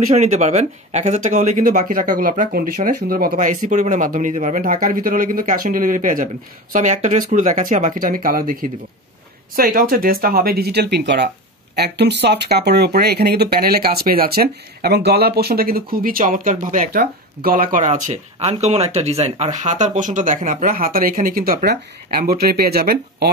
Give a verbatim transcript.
কন্ডিশনে নিতে পারবেন। এক হাজার টাকা হলে কিন্তু বাকি টাকাগুলো আপনারা কন্ডিশনে সুন্দর মতো বা এসি পরিবহনের মাধ্যমে নিতে পারবেন। ঢাকার ভিতরে হলে কিন্তু ক্যাশ অন ডেলিভারি পেয়ে যাবেন। সো আমি একটা ড্রেস খুলে দেখাচ্ছি আর বাকিটা আমি কালার দেখিয়ে দিব। সো এটা হচ্ছে ড্রেসটা হবে ডিজিটাল প্রিন্ট করা, একদম সফট কাপড়ের উপরে। এখানে কিন্তু প্যানেলে কাজ পেয়ে যাচ্ছেন এবং গলার পোর্শনটা কিন্তু খুবই চমৎকার ভাবে একটা গলা করা আছে, আনকমন একটা ডিজাইন। আর হাতার পোর্শনটা দেখেন আপনারা, হাতার এখানে কিন্তু আপনারা এমব্রয়ডারি পেয়ে যাবেন।